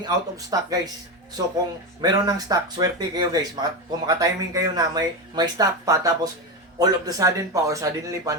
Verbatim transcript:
out of stock guys. So kung meron ng stock, swerte kayo guys. Kung maka-timing kayo na may may stock pa tapos all of the sudden pa or suddenly pa